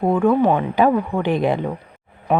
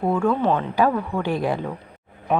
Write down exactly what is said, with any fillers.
ওরও মনটা ভরে গেল।